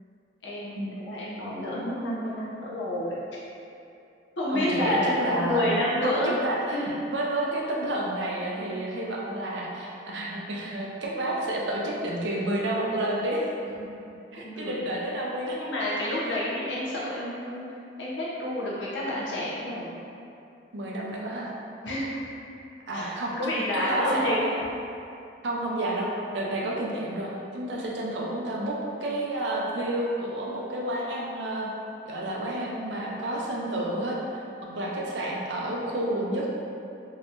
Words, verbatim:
Em thấy là em còn đỡ mất năm mươi năm nữa rồi. Không biết Ok, là chắc là mười năm nữa. chúng ta với với cái tinh thần này à, thì hy vọng là các bác sẽ tổ chức định kỳ mười năm một lần đi, chứ đừng đợi tới năm mươi năm. Nhưng mà cái lúc đấy thì em sợ em em hết đu được với các bạn trẻ rồi. Mười năm nữa hả? À không, Có chúng bị chúng già ta quá không sẽ chị? không không già đâu, đợt này có kinh nghiệm rồi, chúng ta sẽ tranh thủ chúng ta book cái ờ, view của một cái quán ăn, ờ, gọi là quán ăn mà có sân thượng á, hoặc là khách sạn ở khu quận nhất.